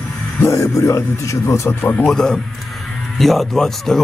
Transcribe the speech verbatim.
ноября две тысячи двадцатого года. Я двадцать второго